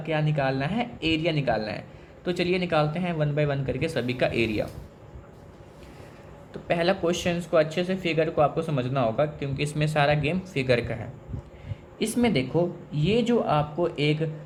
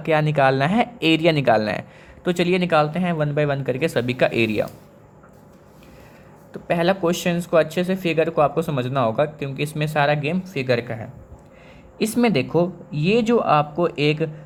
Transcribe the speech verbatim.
क्या निकालना है, एरिया निकालना है। तो चलिए निकालते हैं वन बाय वन करके सभी का एरिया। तो पहला क्वेश्चन को अच्छे से फिगर को आपको समझना होगा क्योंकि इसमें सारा गेम फिगर का है। इसमें देखो ये जो आपको एक